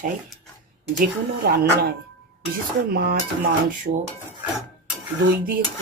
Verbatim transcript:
তাই যে কোনো রান্নায় বিশেষ করে মাছ মাংস দই দিয়ে